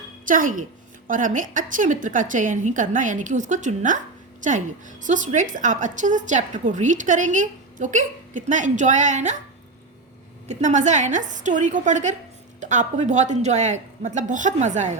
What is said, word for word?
चाहिए और हमें अच्छे मित्र का चयन ही करना, यानी कि उसको चुनना चाहिए। सो स्टूडेंट्स, आप अच्छे से चैप्टर को रीड करेंगे। ओके, कितना एंजॉय आया ना, कितना मज़ा आया ना स्टोरी को पढ़कर। तो आपको भी बहुत एंजॉय आया, मतलब बहुत मज़ा आएगा।